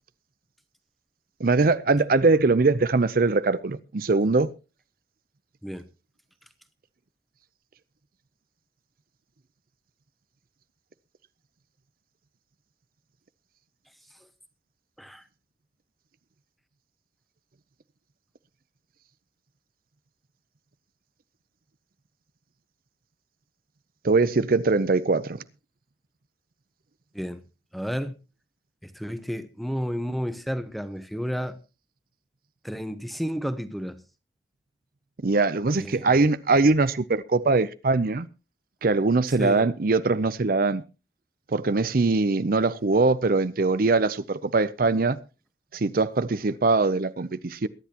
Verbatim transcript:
Deja, antes de que lo mires, déjame hacer el recálculo. Un segundo. Bien. Te voy a decir que treinta y cuatro. Bien, a ver. Estuviste muy, muy cerca. Me figura treinta y cinco títulos. Ya, lo que pasa es que hay, un, hay una Supercopa de España que algunos se la Sí, dan y otros no se la dan. Porque Messi no la jugó, pero en teoría la Supercopa de España, si tú has participado de la competición